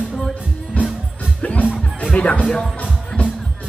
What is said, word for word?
ไม่ดังเยอะ